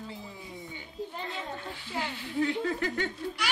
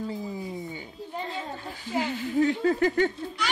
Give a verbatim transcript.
Mommy.